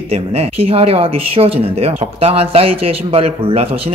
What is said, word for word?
때문에 피하려 하기 쉬워지는데요. 적당한 사이즈의 신발을 골라서 신을